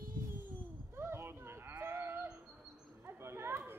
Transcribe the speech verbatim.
Oh, man.